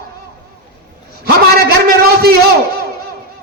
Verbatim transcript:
हमारे घर में रोजी हो,